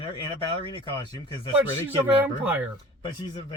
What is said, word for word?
In a ballerina costume, because that's but where the kid she's a vampire. But she's a